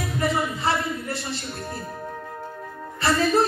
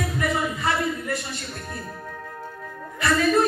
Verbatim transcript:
pleasure in having relationship with him. Hallelujah.